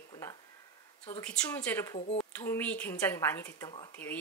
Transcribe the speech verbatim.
있구나. 저도 기출문제를 보고 도움이 굉장히 많이 됐던 것 같아요.